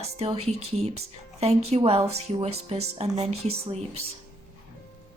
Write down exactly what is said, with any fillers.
still he keeps. Thank you, elves, he whispers, and then he sleeps.